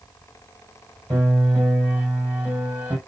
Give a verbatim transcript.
(no speech)